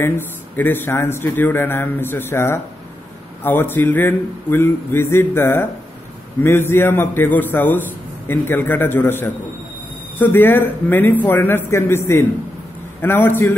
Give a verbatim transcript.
Friends, it is Shah Institute and I am Mister Shah. Our children will visit the Museum of Tagore's house in Calcutta, Jorashako. So there many foreigners can be seen, and our children